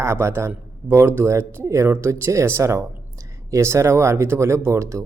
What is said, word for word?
আবাদান বর্দু, এর অর্থ হচ্ছে এছাড়াও। এছাড়াও আরবিতে বলে বর্দু।